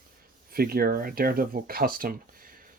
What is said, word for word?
figure, uh, Daredevil Custom.